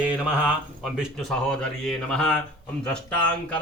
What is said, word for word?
नमः ओम विष्णु सहोदर्ये नमः ओम द्रष्टांकर